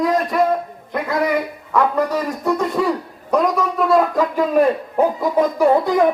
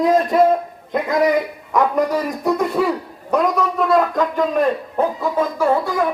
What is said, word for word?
সেখানে আপনাদের স্থিতিশীল গণতন্ত্রকে রক্ষার জন্য ঐক্যবদ্ধ হতে হবে।